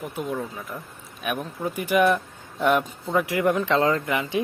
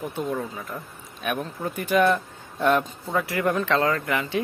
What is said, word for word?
কত বড় ওড়নাটা, এবং প্রতিটা প্রোডাক্টেরই পাবেন কালারের গ্যারান্টি।